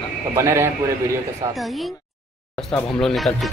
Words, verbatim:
तो बने रहें पूरे वीडियो के साथ। दोस्तों अब हम लोग निकल चुके